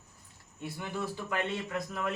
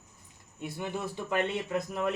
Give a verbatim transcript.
इसमें दोस्तों पहले ये प्रश्नावली